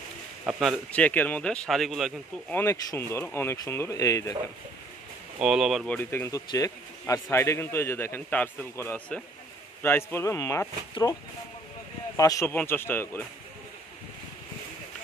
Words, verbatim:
আপনার চেকের মধ্যে শাড়িগুলো কিন্তু অনেক সুন্দর, অনেক সুন্দর। এই দেখেন অল ওভার বডিতে কিন্তু চেক, আর সাইডে কিন্তু এই যে দেখেন টার্সেল করা আছে। প্রাইস পড়বে মাত্র পাঁচশো পঞ্চাশ টাকা করে।